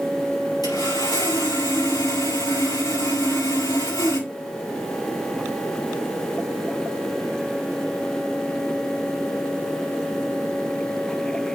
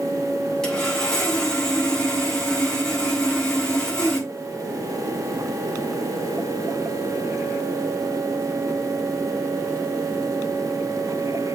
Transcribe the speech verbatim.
(no speech)